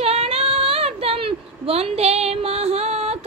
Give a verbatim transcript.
क्षणार्धं वन्दे महा